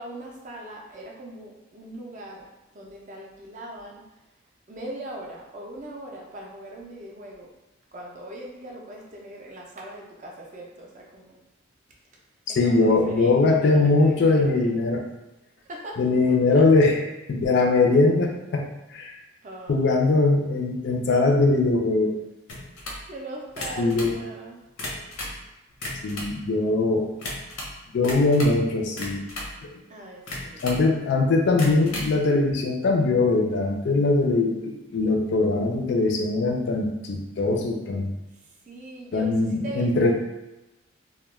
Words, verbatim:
una sala, era como un lugar donde te alquilaban media hora o una hora para jugar un videojuego, cuando hoy en día lo puedes tener en la sala de tu casa, ¿cierto? O sea, como es Sí, como yo, yo gasté diferente. mucho de mi dinero, de mi dinero de, de la merienda Ah, jugando en, en, en salas de videojuegos. qué Sí, nostalgia. sí, yo, yo jugué mucho así. Ay, sí. Antes, antes también la televisión cambió, ¿verdad? Antes la tele- los programas de televisión eran tan chistosos, tan, Sí, yo no sé si tan te entre, viste.